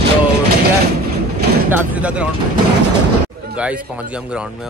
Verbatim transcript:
तो ठीक है, डांस सीधा ग्राउंड में। गाइस पहुंच गए हम ग्राउंड में